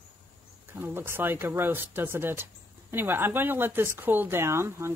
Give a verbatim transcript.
Kind of looks like a roast, doesn't it? Anyway, I'm going to let this cool down. I'm